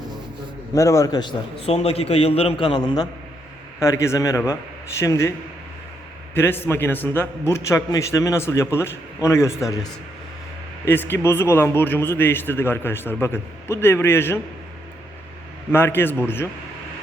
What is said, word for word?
Merhaba arkadaşlar. Son dakika Yıldırım kanalından herkese merhaba. Şimdi pres makinesinde burç çakma işlemi nasıl yapılır onu göstereceğiz. Eski bozuk olan burcumuzu değiştirdik arkadaşlar. Bakın bu debriyajın merkez burcu.